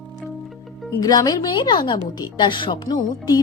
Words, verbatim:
গ্রামের মেয়ে রাঙামতি, তার স্বপ্ন